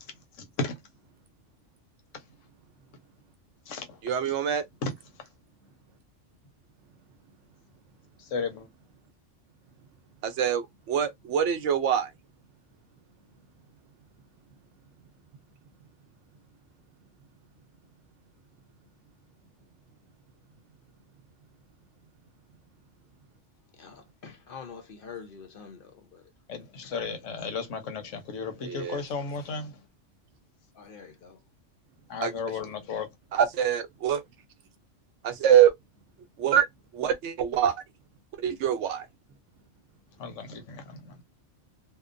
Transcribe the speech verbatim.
You got me, Mohamed? Say it, bro. I said, what what is your why? I don't know if he heard you or something though, but I, sorry, uh, I lost my connection. Could you repeat yeah. your question one more time? Oh, there you go. Anger will not work. I said what? I said what? What is your why? What is your why? Hold on, give me a minute.